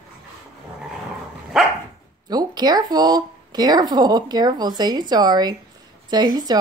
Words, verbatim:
Oh, careful. Careful. Careful. Say you're sorry. Say you're sorry.